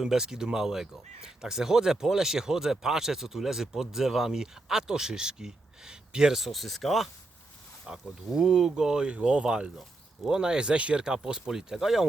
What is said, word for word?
Beskidu Małego. Tak se chodzę po lesie, chodzę, patrzę co tu leży pod drzewami, a to szyszki. Piersosyska, tak o długo, owalno. Ona jest ze Świerka Pospolitego.